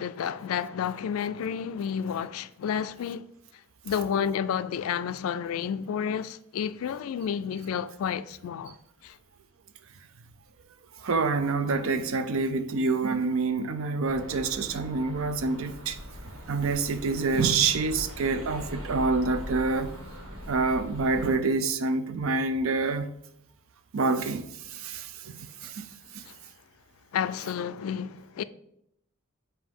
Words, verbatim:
The doc- that documentary we watched last week, the one about the Amazon rainforest, it really made me feel quite small. Oh, I know that exactly with you and me, and I was just stunning, wasn't it? Unless it is a sheer scale of it all that uh, uh, biodiversity and mind uh, boggling. Absolutely.